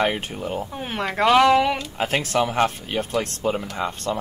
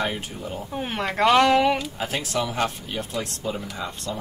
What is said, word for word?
You're too little. Oh my god. I think some have to, you have to like split them in half. Some